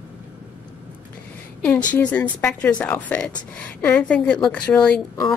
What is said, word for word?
And she has an inspector's outfit, and I think it looks really awesome.